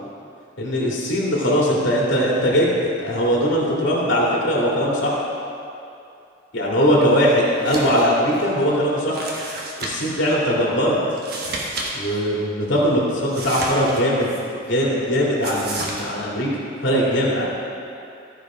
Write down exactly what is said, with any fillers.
ان السين خلاص انت انت انت جاي. هو دونالد ترامب على فكره هو كلام صح، يعني هو كواحد قلبه على امريكا هو كلام صح. الصين فعلا تجبرت ونطاق الاقتصاد بتاعها فرق جامد جامد جامد عن عن امريكا، فرق جامد.